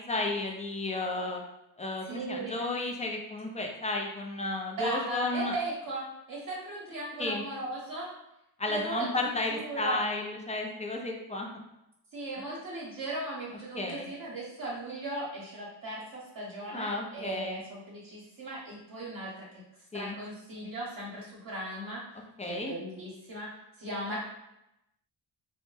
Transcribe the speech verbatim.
Sai di uhm, uhm, come si chiama, Joey, sai che comunque sai con Brava, Dawson ed ecco, è sempre un triangolo Sì. amoroso Alla che è The molto Vampire chulo. Style, cioè 'ste cose qua. Sì, è molto leggero, ma mi è piaciuto molto il Okay. film. Adesso a luglio esce la terza Ah, stagione e okay. son felicissima. E poi un'altra che Sì. straconsiglio, sempre su Prime, che è Okay. bellissima, si chiama Ma